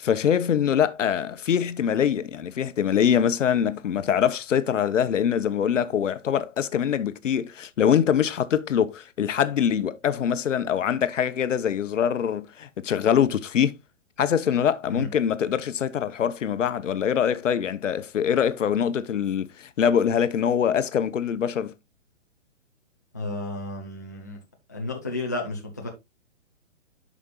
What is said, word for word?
فشايف انه لا، في احتماليه، يعني في احتماليه مثلا انك ما تعرفش تسيطر على ده، لان زي ما بقول لك هو يعتبر اذكى منك بكتير. لو انت مش حاطط له الحد اللي يوقفه مثلا، او عندك حاجه كده زي زرار تشغله وتطفيه، حاسس انه لا، مم. ممكن ما تقدرش تسيطر على الحوار فيما بعد. ولا ايه رايك؟ طيب يعني انت في ايه رايك في نقطه ال- اللي انا بقولها لك ان هو اذكى من كل البشر؟ أم... النقطة دي لا، مش متفق